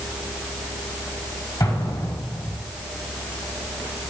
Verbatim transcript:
(no speech)